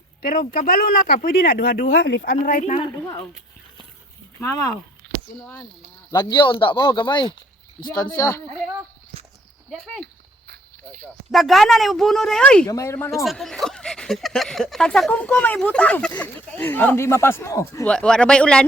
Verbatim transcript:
Pero kabalo na ka, pwede na duha-duha, left and right na. Duha oh. Mamaw. Punuan na. Lagyo unta mo gamay. Distansya. Are oh. Depend. Dagana na ibuno re oy. Gamay man oh. Tagsakum ko may buta. Aron di mapas mo. Wa ra bay ulan.